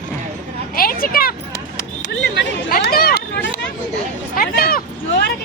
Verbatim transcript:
ಏ ಚಿಕ್ಕ ಫುಲ್ ಮನೆ ಲಡ್ಡು ಲಡ್ಡು ಜೋರಾಗಿ